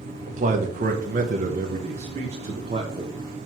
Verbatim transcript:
apply the correct method of everyday speech to the platform.